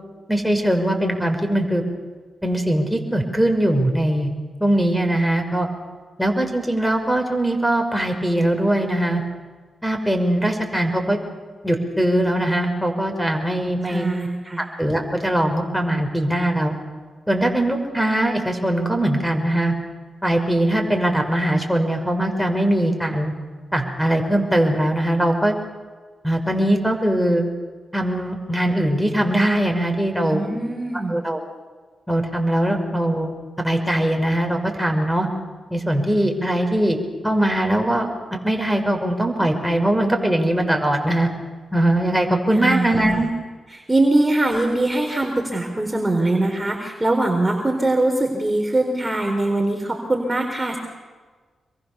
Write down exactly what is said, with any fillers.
ไม่ใช่เชิงว่าเป็นความคิดมันคือเป็นสิ่งที่เกิดขึ้นอยู่ในช่วงนี้อะนะคะก็แล้วก็จริงๆแล้วก็ช่วงนี้ก็ปลายปีแล้วด้วยนะคะถ้าเป็นราชการเขาก็หยุดซื้อแล้วนะคะเขาก็จะไม่ไม่ใช่สั่งค่ะซื้อแล้วเขาจะรองบประมาณปีหน้าแล้วส่วนถ้าเป็นลูกค้าเอกชนก็เหมือนกันนะคะปลายปีถ้าเป็นระดับมหาชนเนี่ยเขามักจะไม่มีการสั่งอะไรเพิ่มเติมแล้วนะคะเราก็อ่าตอนนี้ก็คือทำงานอื่นที่ทำได้อะนะคะที่เรา อืว่าเออเรามเราทำแล้วเราสบายใจอะนะคะเราก็ทำเนาะในส่วนที่อะไรที่เข้ามาแล้วก็รับไม่ได้ก็คงต้องปล่อยไปเพราะมันก็เป็นอย่างงี้มาตลอดนะคะอะฮะยังไงขอบคุณมากนะอาคะยินดีค่ะยินดีให้คำปรึกษาคุณเสมอเลยนะคะแล้วหวังว่าคุณจะรู้สึกดีขึ้นค่ะยังไงวันนี้ขอบคุณมากค่ะ